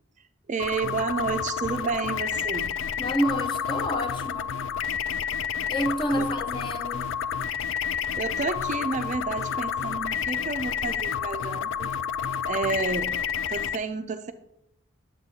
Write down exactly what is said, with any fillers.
Ei, boa noite, tudo bem, e você? Boa noite, tô ótima. E aí, o que tu anda fazendo? Eu tô aqui, na verdade, pensando no que que eu vou fazer pra janta. É, tô sem, tô sem